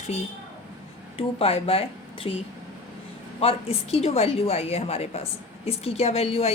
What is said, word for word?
three, to pi by three, और इसकी जो वैल्यू आई है हमारे पास, इसकी क्या वैल्यू आई